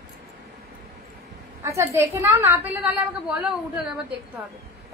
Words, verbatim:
আচ্ছা দেখে নাও, না পেলে তাহলে আমাকে বলো, উঠে আবার দেখতে হবে।